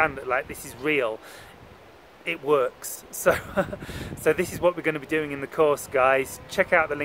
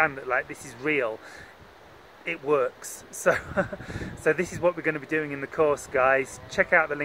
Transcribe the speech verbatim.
understand that like this is real, it works. So, so this is what we're going to be doing in the course, guys. Check out the link